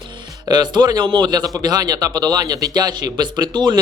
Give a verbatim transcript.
Створення умов для запобігання та подолання дитячої безпритульної